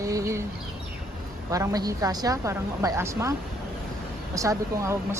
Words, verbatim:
Eh, parang mahika siya, parang may asma. Sabi ko nga huwag mo